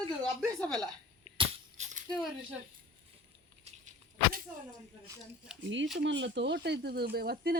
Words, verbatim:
ಅಭ್ಯಾಸ ಬಲ ಈತ ಮಲ್ಲ ತೋಟ ಇದ್ದದು ಒತ್ತಿನ